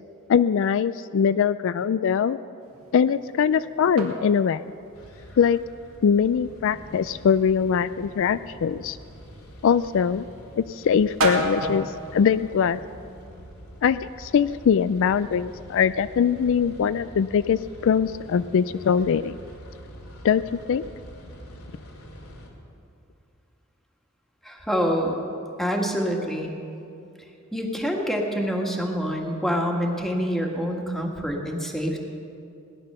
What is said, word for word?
a nice middle ground though, and it's kind of fun in a way, like mini practice for real life interactions. Also, it's safer, which is a big plus. I think safety and boundaries are definitely one of the biggest pros of digital dating. Don't you think? Oh, absolutely. You can get to know someone while maintaining your own comfort and safety.